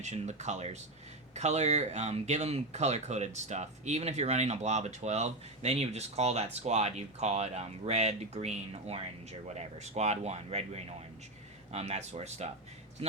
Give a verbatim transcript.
mention the colors. Color, um, give them color-coded stuff. Even if you're running a blob of twelve, then you would just call that squad, you call it um, red, green, orange, or whatever. Squad one, red, green, orange. Um, that sort of stuff.